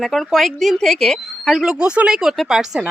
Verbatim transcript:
কারণ কয়েকদিন থেকে হাঁসগুলো গোসলই করতে পারছে না।